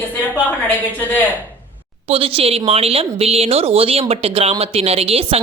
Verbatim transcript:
சிறப்பாக நடைபெற்றது. புதுச்சேரி மாநிலம் வில்லியனூர் ஓதியம்பட்டு கிராமத்தின் அருகே